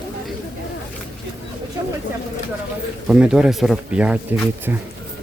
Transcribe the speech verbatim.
Помідори сорок п'ять, дивіться.